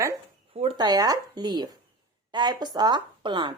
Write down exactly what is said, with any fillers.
Food तैयार leaf. Types of plant.